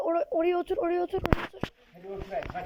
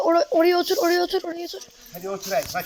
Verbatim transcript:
Or oraya otur, oraya otur, oraya otur. Hadi otur, hadi.